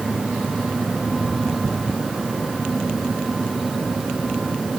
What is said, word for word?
(no speech)